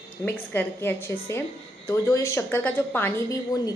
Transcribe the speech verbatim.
Mix करके अच्छे से। तो जो ये शक्कर का जो पानी भी वो